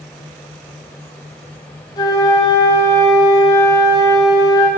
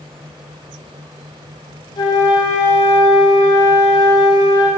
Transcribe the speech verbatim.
(no speech)